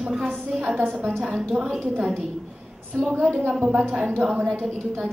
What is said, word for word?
Terima kasih atas bacaan doa itu tadi. Semoga dengan pembacaan doa munajat itu tadi